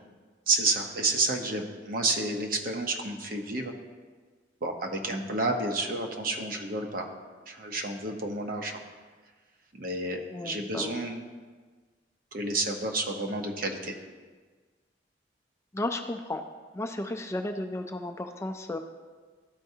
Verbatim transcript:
C'est ça et c'est ça que j'aime. Moi, c'est l'expérience qu'on me fait vivre. Bon, avec un plat, bien sûr, attention, je rigole pas. J'en veux pour mon argent. Mais j'ai Ouais, bah, oui. besoin que les serveurs soient vraiment de qualité. Non, je comprends. Moi, c'est vrai que j'ai jamais donné autant d'importance, heu